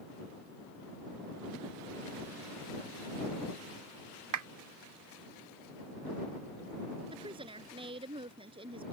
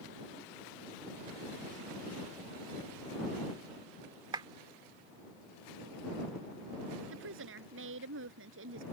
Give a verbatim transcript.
The prisoner made a movement in his